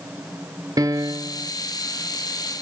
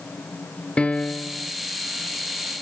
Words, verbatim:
(no speech)